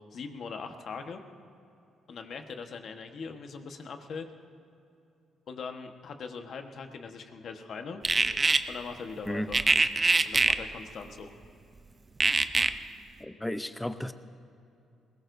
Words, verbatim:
sieben oder acht Tage. Und dann merkt er, dass seine Energie irgendwie so ein bisschen abfällt. Und dann hat er so einen halben Tag, den er sich komplett frei nimmt. Und dann macht er wieder weiter. Und das macht er konstant so. Ich glaube, das